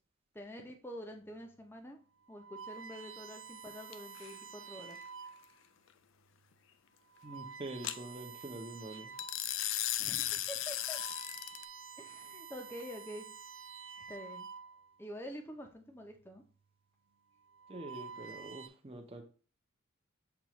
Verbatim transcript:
Tener hipo durante una semana o escuchar un bebé llorar sin parar durante veinticuatro horas. Mujer, durante una semana. Ok, ok. Está bien. Igual el hipo es bastante molesto, ¿no? Sí, pero uff, no tan